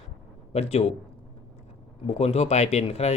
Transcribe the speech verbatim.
บรรจุบุคคลทั่วไปเป็นข้าราช